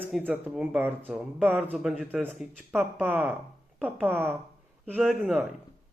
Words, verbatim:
Tęsknić za tobą bardzo, bardzo będzie tęsknić. Papa, papa, żegnaj.